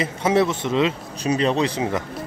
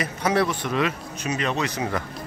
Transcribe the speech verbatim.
판매 부스를 준비하고 있습니다.